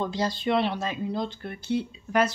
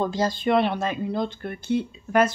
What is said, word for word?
Bien sûr, il y en a une autre que, qui va